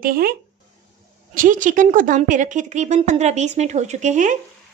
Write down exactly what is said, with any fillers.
हैं। जी चिकन को दम पे रखे तकरीबन पंद्रह बीस मिनट हो चुके हैं।